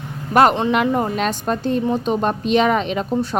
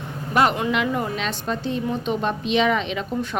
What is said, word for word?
বা অন্যান্য ন্যাশপাতির মতো বা পেয়ারা এরকম